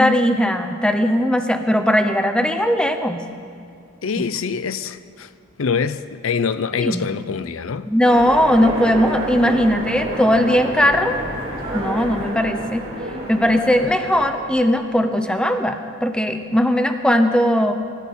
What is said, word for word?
Tarija, Tarija es demasiado, pero para llegar a Tarija es lejos. Y sí, es, lo es. Ahí, no, no- ahí nos comemos con un día, ¿no? No, no podemos, imagínate, todo el día en carro. No, no me parece. Me parece mejor irnos por Cochabamba, porque más o menos cuánto,